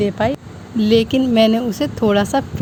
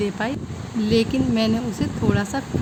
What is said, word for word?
दे पाई, लेकिन मैंने उसे थोड़ा सा